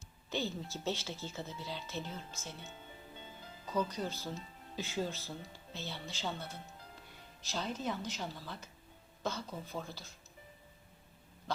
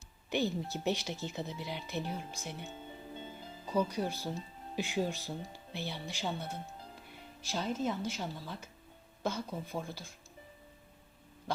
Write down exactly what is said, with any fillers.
Değil mi ki beş dakikada bir erteliyorum seni? Korkuyorsun, üşüyorsun ve yanlış anladın. Şairi yanlış anlamak daha konforludur.